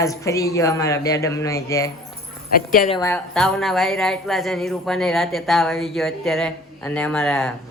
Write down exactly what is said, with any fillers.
આજ ફરી ગયો અમારા બેડમનો જે અત્યારે તાવના વાયરા એટલા છે, નિરૂપાને રાતે તાવ આવી ગયો અત્યારે, અને અમારા